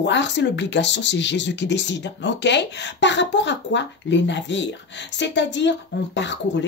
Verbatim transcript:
c'est l'obligation, c'est Jésus qui décide, ok? Par rapport à quoi? Les navires. C'est-à-dire, on parcourt les